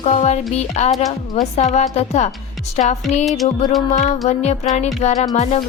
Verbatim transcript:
cover B R Vasava તથા સ્ટાફની રૂબરૂમાં વન્ય પ્રાણી દ્વારા માનવ